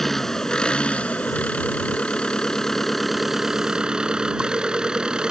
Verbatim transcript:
(no speech)